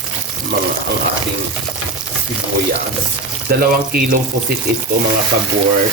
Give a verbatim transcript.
mga ang ating sibuyas. Dalawang kilong pusit ito mga kagor.